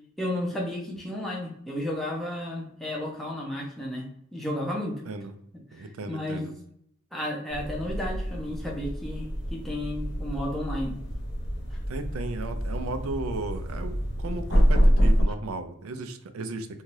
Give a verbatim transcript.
Eu não sabia que tinha online. Eu jogava é, local na máquina, né? E jogava muito. Entendo, entendo, Mas entendo. ah, é até novidade pra mim saber que, que tem o modo online. Tem, tem. É, o- é um modo é como competitivo, normal. Existe, existem